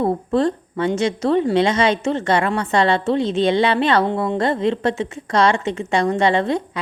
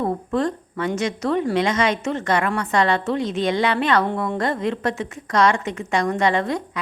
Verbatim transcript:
உப்பு, மஞ்சத்தூள், மிளகாய்த்தூள், கரம் மசாலா தூள் இது எல்லாமே அவங்கவுங்க விருப்பத்துக்கு காரத்துக்கு தகுந்த அளவு